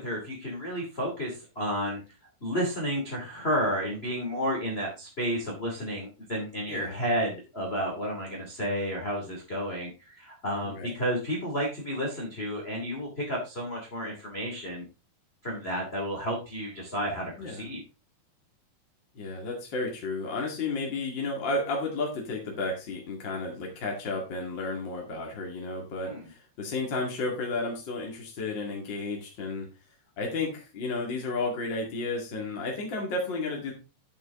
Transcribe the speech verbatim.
her, if you can really focus on listening to her and being more in that space of listening than in your Yeah. head about what am I going to say or how is this going, um, Right. because people like to be listened to, and you will pick up so much more information from that that will help you decide how to Yeah. proceed. Yeah, that's very true. Honestly, maybe, you know, I, I would love to take the back seat and kind of like catch up and learn more about her, you know, but at the same time show her that I'm still interested and engaged. And I think, you know, these are all great ideas. And I think I'm definitely going to do